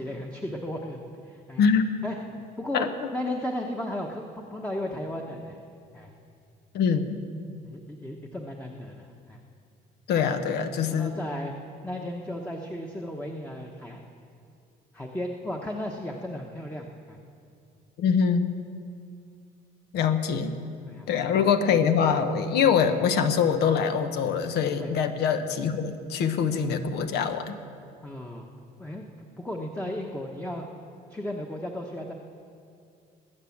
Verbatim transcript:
来很去的外人。哎，不过那天在那个地方还有碰碰碰到一位台湾人呢，哎，嗯，也也也算蛮难得的，哎，对啊，对啊，就然后是在那一天就再去斯洛维尼亚海海边，哇，看那夕阳真的很漂亮，哎，嗯哼，了解。对呀，对啊，如果可以的话，我因为我我想说我都来欧洲了，所以应该对，比较有机会去附近的国家玩。啊，哎，不过你在英国，你要去任何国家都需要在